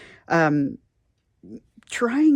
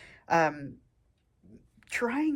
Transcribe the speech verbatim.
um, trying